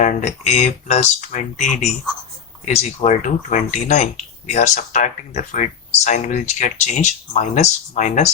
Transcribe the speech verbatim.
and a plus twenty d is equal to twenty-nine. We are subtracting, therefore sign will get changed, minus minus